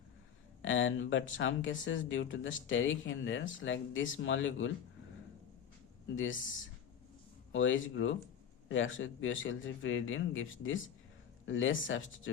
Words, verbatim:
and but some cases due to the steric hindrance, like this molecule, this OH group reacts with B O C L three pyridine, gives this less substitution.